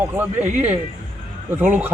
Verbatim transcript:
મોકલા બેહીએ તો થોડું